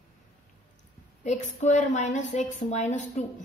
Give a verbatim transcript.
x square minus x minus two.